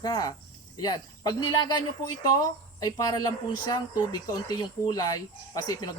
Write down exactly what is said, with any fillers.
Ka. Ayan. Pag nilaga nyo po ito, ay para lang po siyang tubig, kaunti yung kulay, kasi pinag